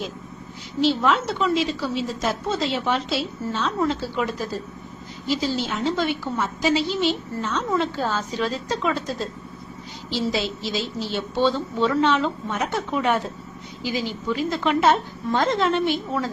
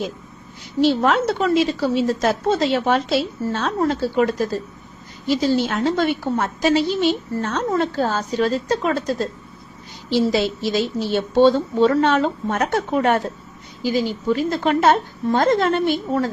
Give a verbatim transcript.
நீ வாழ்ந்து கொண்டிருக்கும் இந்த தற்போதைய வாழ்க்கை நான் உனக்கு கொடுத்தது. இதில் நீ அனுபவிக்கும் அத்தனையுமே நான் உனக்கு ஆசீர்வதித்து கொடுத்தது. இந்த இதை நீ எப்போதும் ஒரு நாளும் மறக்க கூடாது. இதை நீ புரிந்து கொண்டால் மறுகணமே உனது